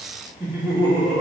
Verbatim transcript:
(no speech)